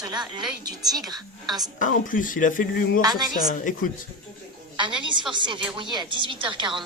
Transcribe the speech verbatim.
Cela, l'œil du tigre. Un... Ah, en plus, il a fait de l'humour sur ça. Écoute. Analyse forcée verrouillée à dix-huit heures quarante.